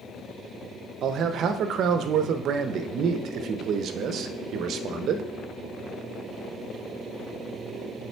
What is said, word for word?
"I'll have half a crown's worth of brandy, neat, if you please, miss," he responded.